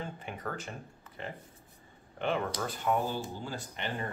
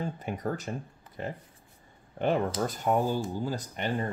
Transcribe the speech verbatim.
Pincurchin. Okay. Oh, reverse hollow luminous energy.